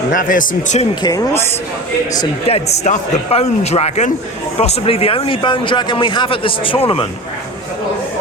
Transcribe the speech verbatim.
We have here some Tomb Kings, some dead stuff, the Bone Dragon, possibly the only Bone Dragon we have at this tournament.